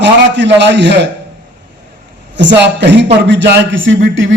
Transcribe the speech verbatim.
धारा की लड़ाई है। ऐसे आप कहीं पर भी जाएं, किसी भी टीवी